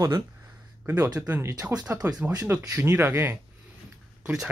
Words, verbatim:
거든. 근데 어쨌든 이 차고 스타터 있으면 훨씬 더 균일하게 불이 잘